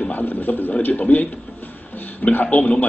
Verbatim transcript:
محل النظام الزمالك شيء طبيعي، من حقهم ان هم